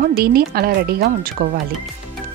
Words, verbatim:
దీన్ని అలా రెడీగా ఉంచుకోవాలి.